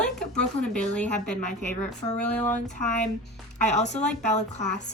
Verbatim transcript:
I feel like Brooklyn and Bailey have been my favorite for a really long time. I also like Bella Class